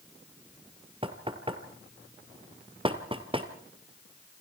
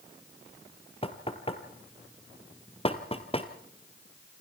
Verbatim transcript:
(no speech)